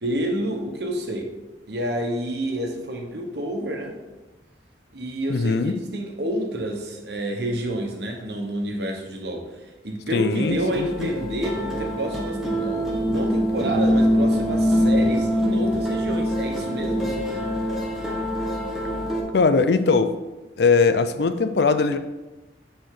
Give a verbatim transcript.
pelo que eu sei. E aí, essa foi em Piltover, né? E eu sei que Uhum. existem outras é, regiões, né, no, no universo de LoL. E pelo que Sim, deu a sim. entender, vão ter próximas, não, não temporadas, mas próximas séries em outras regiões. É isso mesmo? Cara, então, é, a segunda temporada ele